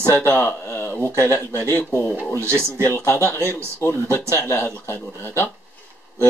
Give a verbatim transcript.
الساده وكلاء الملك والجسم ديال القضاء غير مسؤول البتة على هذا القانون هذا.